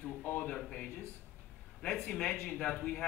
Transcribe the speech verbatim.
to other pages. Let's imagine that we have